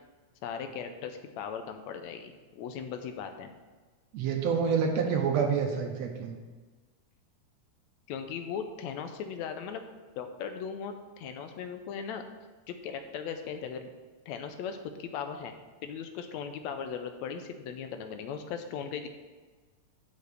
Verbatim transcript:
सारे कैरेक्टर्स की पावर कम पड़ जाएगी, वो सिंपल सी बात है। ये तो मुझे लगता है कि होगा भी ऐसा एग्जैक्टली। क्योंकि वो थेनोस से भी ज्यादा, मतलब डॉक्टर डूम और थेनोस में मेरे को है ना, जो कैरेक्टर का स्केच लग रहा है, थेनोस के पास खुद की पावर है, फिर भी उसको स्टोन की पावर जरूरत पड़ी सिर्फ दुनिया खत्म करने का, उसका स्टोन का